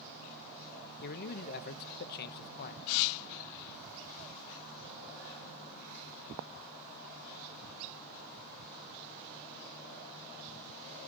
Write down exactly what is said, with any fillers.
He renewed his efforts, but changed his plan.